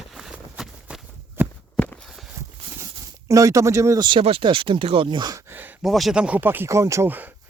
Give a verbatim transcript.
No i to będziemy rozsiewać też w tym tygodniu, bo właśnie tam chłopaki kończą